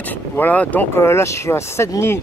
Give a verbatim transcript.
Voilà, donc euh, là je suis à Saint-Denis.